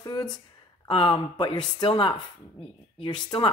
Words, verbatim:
foods, um, but you're still not, you're still not